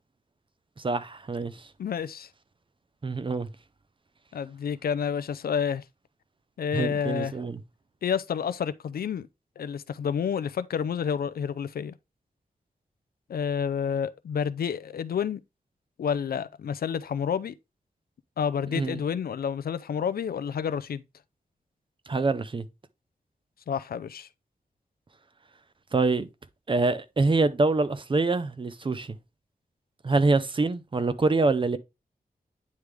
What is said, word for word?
صح ماشي. ماشي. قول. اديك انا يا باشا سؤال. اديني ايه سؤال. ايه يا اسطى الاثر القديم اللي استخدموه لفك الرموز الهيرو- الهيروغليفية؟ آه برديء ادوين، ولا مسلة حمورابي؟ اه بردية ادوين ولا مسلة حمورابي ولا حجر رشيد؟ حجر رشيد. صح يا باشا. طيب، آه، ايه هي الدولة الأصلية للسوشي؟ هل هي الصين ولا كوريا ولا ليه؟